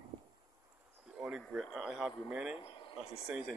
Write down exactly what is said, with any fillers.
The only grain I have remaining as it says in